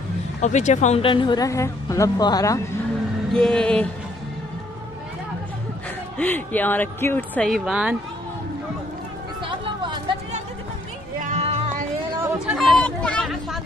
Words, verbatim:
और पीछे फाउंटेन हो रहा है, मतलब फुहारा। ये ये हमारा क्यूट सा ईवान।